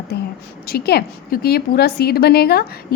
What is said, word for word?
हैं, ठीक है, क्योंकि ये पूरा सीड बनेगा।